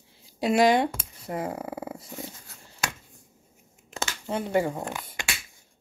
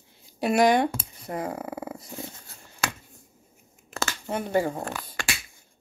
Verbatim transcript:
in there. So let's see. One of the bigger holes.